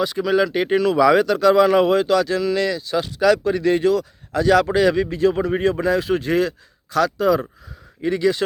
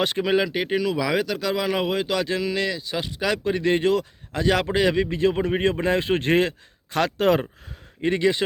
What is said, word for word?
મસ્કમેલન ટેટીનું વાવેતર કરવાના હોય તો આ ચેનલને સબસ્ક્રાઈબ કરી દેજો। આજે આપણે હવે બીજો પણ વિડીયો બનાવીશું જે ખાતર ઇરિગેશન